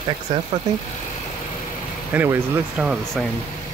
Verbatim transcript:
X F, I think. Anyways, it looks kind of the same.